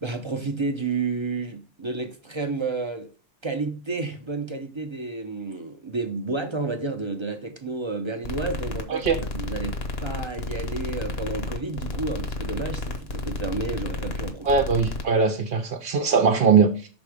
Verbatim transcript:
Bah, profiter du, de l'extrême euh, qualité, bonne qualité des, hum, des boîtes, hein, on va dire, de, de la techno euh, berlinoise. Donc en fait, Ok. j'allais pas y aller euh, pendant le Covid, du coup, un petit peu dommage, si tout était fermé, j'aurais pas pu en Ouais, bah profiter. oui. Ouais, là, c'est clair que ça, ça marche moins bien.